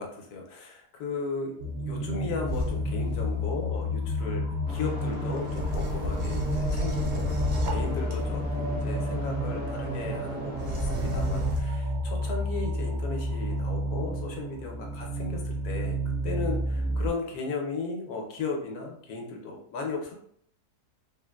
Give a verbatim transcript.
같으세요. 그 요즘이야 뭐 좀 개인정보 어 유출을 기업들도 좀 꼼꼼하게 이제 챙기고 개인들도 좀 이제 생각을 다르게 하는 부분이 있습니다만 초창기에 이제 인터넷이 나오고 소셜 미디어가 갓 생겼을 때 그때는 그런 개념이 어 기업이나 개인들도 많이 없었